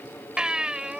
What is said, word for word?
(no speech)